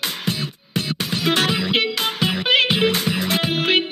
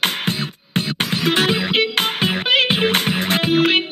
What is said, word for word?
(no speech)